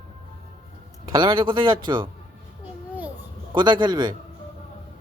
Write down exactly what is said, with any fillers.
খেলা মাঠে কোথায় যাচ্ছ? কোথায় খেলবে?